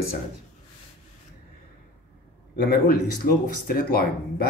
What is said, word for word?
لما يقول لي slope of straight line